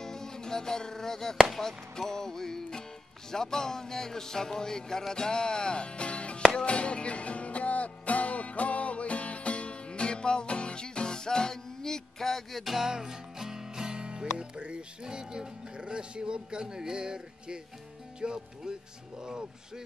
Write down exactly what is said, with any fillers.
На дорогах подковы, заполняю собой города. Человек из меня толковый не получится никогда. Вы пришлите в красивом конверте теплых слов.